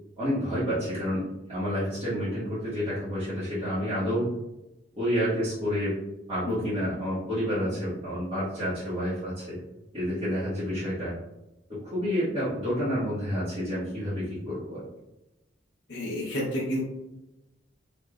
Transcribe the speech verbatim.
অনেক ভয় পাচ্ছি। কারণ আমার লাইফস্টাইল মেইনটেইন করতে যে টাকা পয়সাটা সেটা আমি আদৌ ওই এয়ারবেস করে পারবো কিনা? আমার পরিবার আছে, আমার বাচ্চা আছে, ওয়াইফ আছে। এদেরকে দেখার যে বিষয়টা। তো খুবই একটা দোটানার মধ্যে আছি যে আমি কিভাবে কি করবো আরকি। এ এক্ষেত্রে কিন